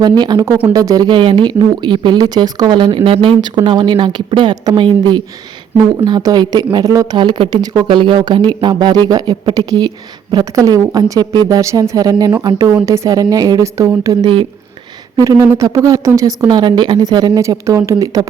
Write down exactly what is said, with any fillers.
ఇవన్నీ అనుకోకుండా జరిగాయని, నువ్వు ఈ పెళ్లి చేసుకోవాలని నిర్ణయించుకున్నావని నాకు ఇప్పుడే అర్థమైంది. నువ్వు నాతో అయితే మెడలో తాళి కట్టించుకోగలిగావు, కానీ నా భార్యగా ఎప్పటికీ బ్రతకలేవు అని చెప్పి దర్శన్ శరణ్యను అంటూ ఉంటే శరణ్య ఏడుస్తూ ఉంటుంది. మీరు నన్ను తప్పుగా అర్థం చేసుకున్నారండి అని శరణ్య చెప్తూ ఉంటుంది. తప్పు